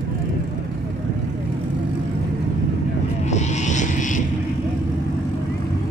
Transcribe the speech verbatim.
(no speech)